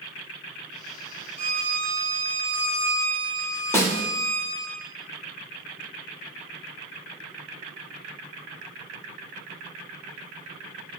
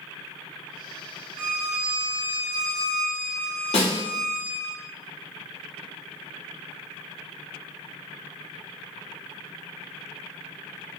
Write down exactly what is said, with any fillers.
(no speech)